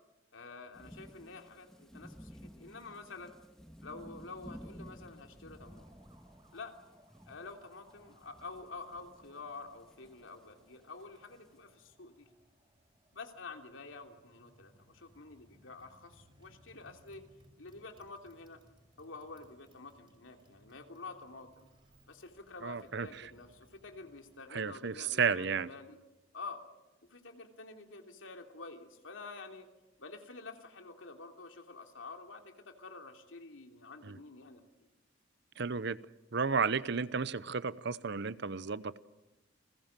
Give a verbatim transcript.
آه انا شايف ان هي حاجه تناسب صحتي. انما مثلا لو لو هتقول لي مثلا هشتري طماطم، لا آه لو طماطم او او او خيار او فجل او جرجير او الحاجات اللي بتبقى في السوق دي، بسأل عند بايع واثنين وثلاثه واشوف مين اللي بيبيع ارخص واشتري. اصل اللي بيبيع طماطم هنا هو هو اللي بيبيع طماطم هناك، يعني ما هي كلها طماطم، بس الفكره بقى في التاجر نفسه. في تاجر بيستغل ايوه في السعر يعني. اه وفي تاجر تاني بيبيع بسعر كويس. فانا يعني بلف لي لفه حلوه كده برضه واشوف الاسعار وبعد كده اقرر اشتري من عند مين يعني. حلو جدا، برافو عليك اللي انت ماشي بخطط اصلا واللي انت بتظبط